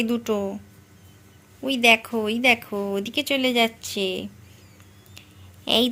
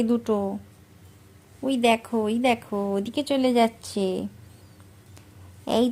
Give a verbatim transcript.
দুটো, ওই দেখো ওই দেখো ওদিকে চলে যাচ্ছে। এই